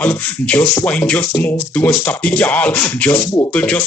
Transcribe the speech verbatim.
Just whine, just move, don't stop it, y'all. Just vocal, just